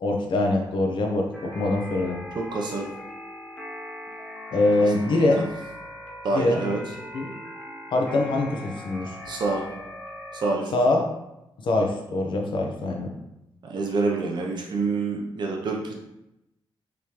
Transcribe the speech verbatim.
Orkide aynen doğru cevap. Orkide okumadan söyledim. Çok kısa. Ee, dire. Daire dire. Evet. Haritanın hangi köşesindedir? Sağ. Sağ üst. Sağ. Sağ üst. Doğru cevap sağ üst aynen. Ben ezbere biliyorum ya. üç bin ya da dört bin.